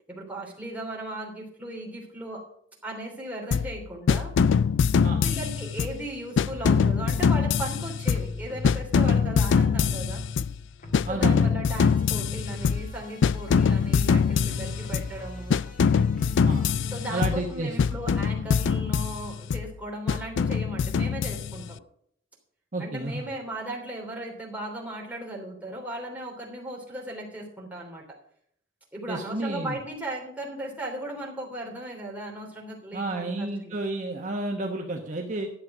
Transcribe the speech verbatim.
ఇప్పుడు కాస్ట్‌లీగా మనం ఆ గిఫ్ట్‌లు, ఈ గిఫ్ట్‌లు అనేసి వ్యర్థం చేయకుండా ఆ! పిల్లలకి ఏది యూజ్‌ఫుల్ అవుతదో అంటే వాళ్ళకి పనికొచ్చేవి. ఏదైనా తెస్తే వాళ్ళకది ఆనందం గదా! సో, అవునవును. దానివల్ల డాన్స్ పోటీలని, సంగీత పోటీలని ఇలాంటి పిల్లలకి పెట్టడము. ఆ! సో, అలాంటివి దానికోసం చేసి మేమిప్పుడు యాంకర్‌లను చేసుకోవడం అలాంటివి చేయమండి. మేమే చేసుకుంటాం. అంటే ఓకే. ఆహా! మేమే మా దాంట్లో ఎవరైతే బాగా మాట్లాడగలుగుతారో వాళ్ళనే ఒకరిని హోస్ట్‌గా సెలెక్ట్ చేసుకుంటాం అన్నమాట. ఇప్పుడు చేసుకొని అనవసరంగా బయట నుంచి యాంకర్‌ని తెస్తే అది గూడా మనకొక వ్యర్థమే గదా! అనవసరంగా ఆ! లేనిపోని ఇంట్లో ఖర్చులు. ఈ ఆ! డబ్బులు ఖర్చు. అయితే